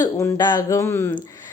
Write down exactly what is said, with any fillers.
உண்டாகும்.